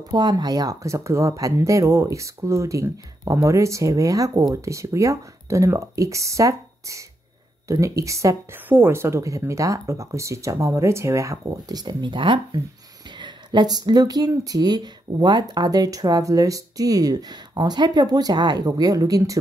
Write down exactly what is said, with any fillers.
포함하여, 그래서 그거 반대로 excluding 뭐뭐를 제외하고 뜻이고요. 또는 뭐 except 또는 except for 써도 됩니다. 로 바꿀 수 있죠. 뭐뭐를 제외하고 뜻이 됩니다. 음. Let's look into what other travelers do. 어, 살펴보자 이거고요. Look into